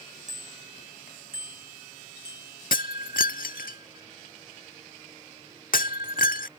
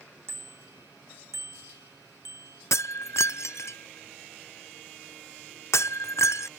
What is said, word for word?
(no speech)